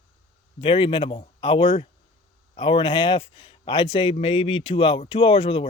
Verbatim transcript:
Very minimal. Hour, hour and a half. I'd say maybe two hours. Two hours worth of work.